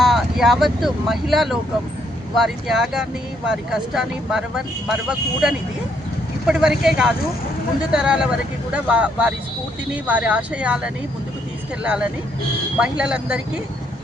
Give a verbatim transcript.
యావత్తు మహిళా లోకం వారి త్యాగాన్ని వారి కష్టాన్ని మరవ మరవకూడనిది. ఇప్పటి వరకే కాదు, ముందు తరాల వరకు కూడా వా వారి స్ఫూర్తిని వారి ఆశయాలని ముందుకు తీసుకెళ్లాలని మహిళలందరికీ